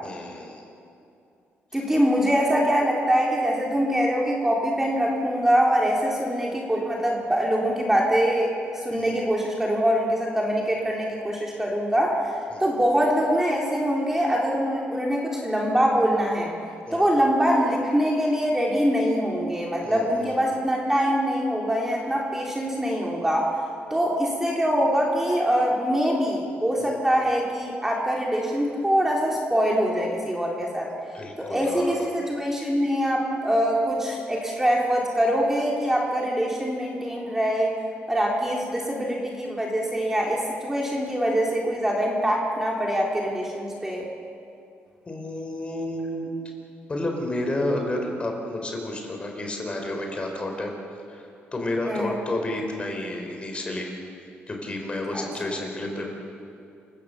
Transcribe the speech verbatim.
क्योंकि मुझे ऐसा क्या लगता है कि जैसे तुम कह रहे हो कि कॉपी पेन रखूंगा और ऐसे सुनने की को मतलब लोगों की बातें सुनने की कोशिश करूंगा और उनके साथ कम्युनिकेट करने की कोशिश करूंगा, तो बहुत लोग ना ऐसे होंगे अगर उन्होंने कुछ लंबा बोलना है तो वो लंबा लिखने के लिए रेडी नहीं होंगे, मतलब उनके पास इतना टाइम नहीं होगा या इतना पेशेंस नहीं होगा। तो इससे क्या होगा कि मे बी हो सकता है कि आपका रिलेशन थोड़ा सा स्पॉइल हो जाए किसी और के साथ। तो ऐसी किसी सिचुएशन में आप आ, कुछ एक्स्ट्रा एफर्ट्स करोगे कि आपका रिलेशन मेंटेन रहे और आपकी इस डिसेबिलिटी की वजह से या इस सिचुएशन की वजह से कोई ज़्यादा इम्पैक्ट ना पड़े आपके रिलेशंस पे? उम्म, मतलब मेरा अगर आप मुझसे पूछते हो ना कि इस सिनेरियो में क्या थॉट है, तो मेरा थॉट तो हम्म। अभी इतना ही है इनिशियली, क्योंकि मैं वो अच्छा। सिचुएशन के लिए प्रि